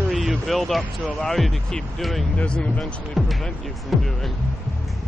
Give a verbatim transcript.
You build up to allow you to keep doing doesn't eventually prevent you from doing.